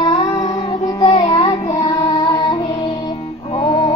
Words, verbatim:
हृदयात आहे.